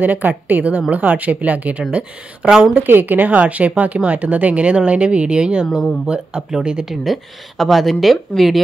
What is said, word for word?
ഇതിനെ കട്ട് ചെയ്ത് നമ്മൾ ഹാർട്ട് ഷേപ്പിലാക്കിയിട്ടുണ്ട്. റൗണ്ട് കേക്കിനെ ഹാർട്ട് ഷേപ്പാക്കി മാറ്റുന്നത് എങ്ങനെയെന്നുള്ളതിൻ്റെ വീഡിയോയും നമ്മൾ മുമ്പ് അപ്ലോഡ് ചെയ്തിട്ടുണ്ട്. അപ്പോൾ അതിൻ്റെ വീഡിയോ